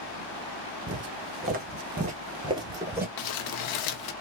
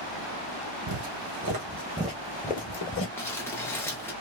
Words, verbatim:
(no speech)